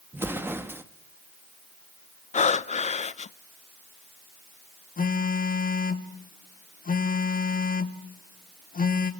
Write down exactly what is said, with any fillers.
(no speech)